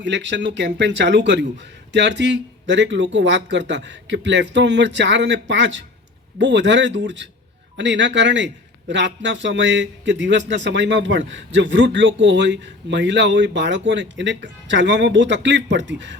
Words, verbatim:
ઇલેક્શનનું campaign ચાલુ કર્યું ત્યારથી દરેક લોકો વાત કરતા કે પ્લેટફોર્મ નંબર ચાર અને પાંચ બહુ વધારે દૂર છે અને એના કારણે રાતના સમયે કે દિવસના સમયમાં પણ જે વૃદ્ધ લોકો હોય, મહિલા હોય, બાળકોને એને ચાલવામાં બહુ તકલીફ પડતી